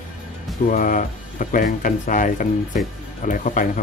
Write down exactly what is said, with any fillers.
ตัวตะแกรงกันทรายกันเสร็จอะไรเข้าไปนะครับ